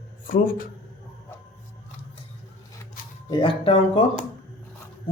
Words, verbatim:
Proofed. এই একটা অঙ্ক